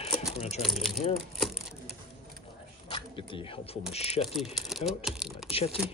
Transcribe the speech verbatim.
We're going to try and get in here. Get the helpful machete out. Machete.